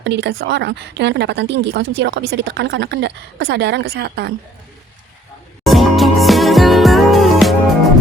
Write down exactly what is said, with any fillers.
pendidikan seseorang dengan pendapatan tinggi, konsumsi rokok bisa ditekan karena kesadaran kesehatan.